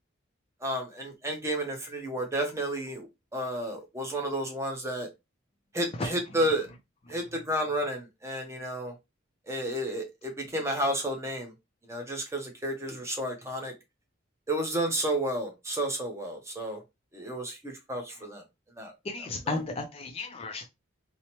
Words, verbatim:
Um, and Endgame and Infinity War definitely uh was one of those ones that hit hit the hit the ground running, and you know it it, it became a household name. You know, just because the characters were so iconic, it was done so well, so so well. So it was huge props for them in that It in that is, regard. and the, and the universe.